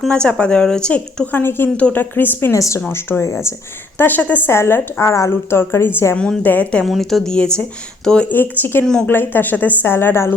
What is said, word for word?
ঢাকনা চাপা দেওয়া রয়েছে, একটুখানি কিন্তু ওটা ক্রিস্পিনেসটা নষ্ট হয়ে গেছে। তার সাথে স্যালাড আর আলুর তরকারি যেমন দেয় তেমনই তো দিয়েছে। তো এগ চিকেন মোগলাই, তার সাথে স্যালাড, আলু